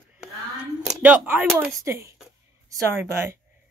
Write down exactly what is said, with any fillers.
No, I want to stay. Sorry, bye.